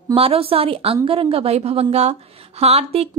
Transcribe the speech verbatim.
మరోసారి అంగరంగ వైభవంగా హార్దిక్